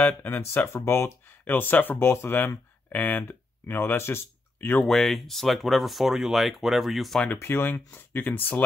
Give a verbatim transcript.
and then set for both. It'll set for both of them, and you know, that's just your way. Select whatever photo you like, whatever you find appealing. You can select